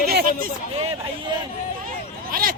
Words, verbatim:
अरे